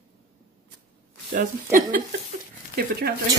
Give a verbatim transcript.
Jasmine? Jasmine. Okay, put your hands right here.